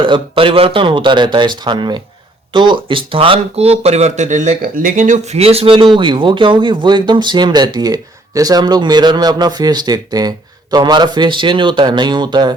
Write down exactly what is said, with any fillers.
परिवर्तन होता रहता है स्थान में, तो स्थान को परिवर्तित, लेकिन जो फेस वैल्यू होगी वो क्या होगी, वो एकदम सेम रहती है। जैसे हम लोग मिरर में अपना फेस देखते हैं तो हमारा फेस चेंज होता है, नहीं होता है।